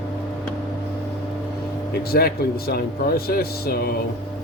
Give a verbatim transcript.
Exactly the same process, so